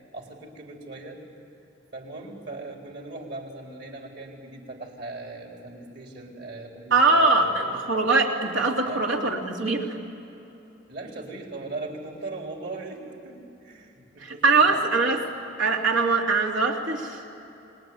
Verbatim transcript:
اعصابي كبرت شويه. فالمهم فكنا نروح بقى مثلا لقينا مكان جديد فتح، آه، مثلا بلاي ستيشن، آه، كمبيوتر اه كده. خروجات، انت قصدك خروجات ولا تزويق؟ لا مش تزويق طبعا، لا انا كنت محترم والله. كنت انا بس تزويق. انا بس انا انا ما انا ما زوجتش